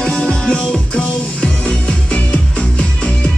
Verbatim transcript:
loco.